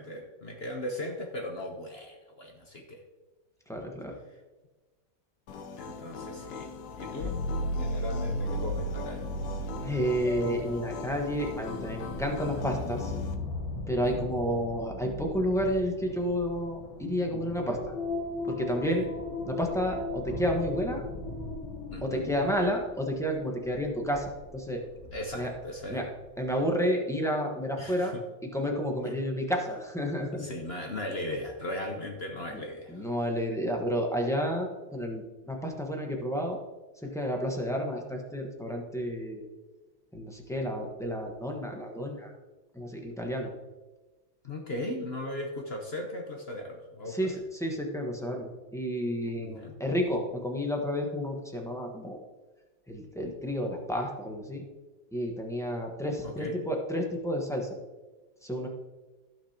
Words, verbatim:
me quedan decentes, pero no bueno, bueno, así que... Claro, claro. Entonces, sí. ¿Y tú? Generalmente, ¿qué comes en la calle? Eh, en la calle, a mí me encantan las pastas, pero hay como... hay pocos lugares en los que yo iría a comer una pasta. Porque también la pasta o te queda muy buena, o te queda mala, o te queda como te quedaría en tu casa. Entonces, exacto, me, exacto. Me, me aburre ir a comer afuera y comer como comería yo en mi casa. Sí, no, no es la idea, realmente no es la idea. No es la idea, pero allá, bueno, una pasta buena que he probado, cerca de la Plaza de Armas, está este restaurante, no sé qué, la, de la nonna, la donna, no sé, italiano. Ok, no lo había escuchado, cerca de Plaza de Armas. Sí, sí, cerca de Plaza de Armas. Y es rico, me comí la otra vez uno que se llamaba como el, el trío de las pastas o algo así. Y tenía tres, okay. tres, tipos, tres tipos de salsa. Entonces uno